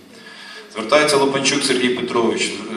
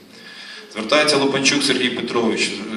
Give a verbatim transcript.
Звертається Лопанчук Сергій Петрович.